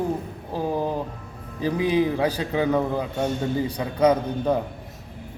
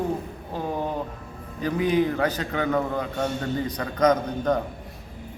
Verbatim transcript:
M E Rajasekharan ಅವರ ಕಾಲದಲ್ಲಿ ಸರ್ಕಾರದಿಂದ